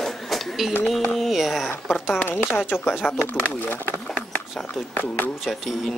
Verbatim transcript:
Ini ya pertama ini saya coba satu dulu ya, satu dulu. Jadi ini